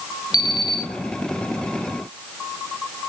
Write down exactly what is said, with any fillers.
(no speech)